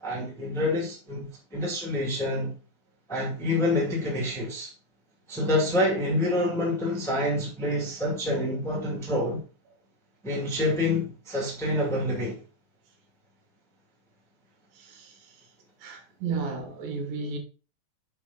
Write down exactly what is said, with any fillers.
and industrialization and even ethical issues. So that's why environmental science plays such an important role in shaping sustainable living. Yeah, if we